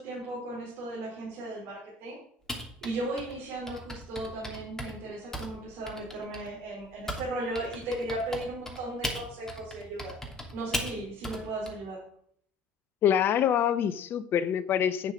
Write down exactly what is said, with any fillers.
tiempo con esto de la agencia del marketing y yo voy iniciando justo también, me interesa cómo empezar a meterme en, en este rollo y te quería pedir un montón de consejos y ayuda. No sé si, si me puedas ayudar. Claro, Avi, súper, me parece